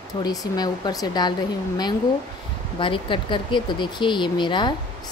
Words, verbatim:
थोड़ी सी मैं ऊपर से डाल रही हूँ मैंगो बारीक कट करके। तो देखिए ये मेरा